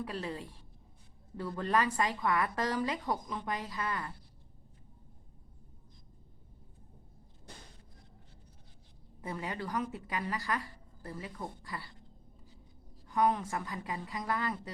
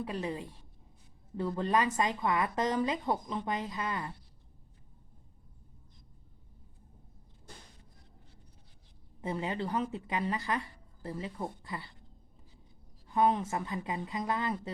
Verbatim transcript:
กันเลยดูบนล่างซ้ายขวาเติมเลขหกลงไปค่ะเติมแล้วดูห้องติดกันนะคะเติมเลขหกค่ะห้องสัมพันธ์กันข้างล่าง